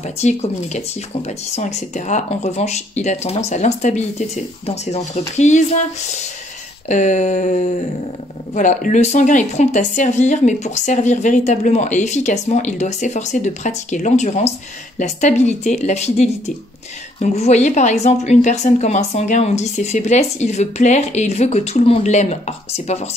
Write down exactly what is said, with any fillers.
empathique, communicatif, compatissant, et cetera. En revanche, il a tendance à l'instabilité dans ses entreprises. Euh, voilà, le sanguin est prompt à servir, mais pour servir véritablement et efficacement, il doit s'efforcer de pratiquer l'endurance, la stabilité, la fidélité. Donc vous voyez par exemple une personne comme un sanguin, on dit ses faiblesses, il veut plaire et il veut que tout le monde l'aime. Alors c'est pas forcément